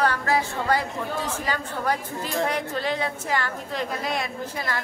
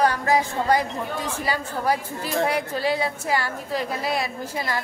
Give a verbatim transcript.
আমরা সবাই ভর্তি ছিলাম, সবাই ছুটি হয়ে চলে যাচ্ছে। আমি তো এখানে অ্যাডমিশন